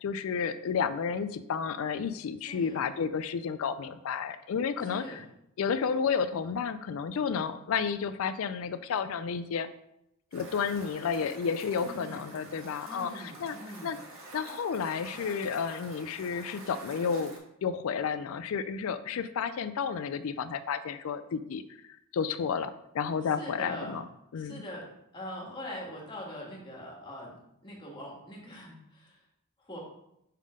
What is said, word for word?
就是两个人一起帮呃，一起去把这个事情搞明白。因为可能是。有的时候如果有同伴，可能就能万一就发现了那个票上的一些这个端倪了，也也是有可能的，对吧？啊，那那那后来是呃，你是是怎么又又回来呢？是是是发现到了那个地方才发现说自己做错了，然后再回来的吗？是的，是嗯。的。呃，后来我到了那个呃，那个网那个火